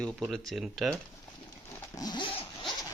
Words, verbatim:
উপরের চেনটা